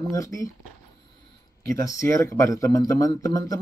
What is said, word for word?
mengerti, kita share kepada teman-teman, teman-teman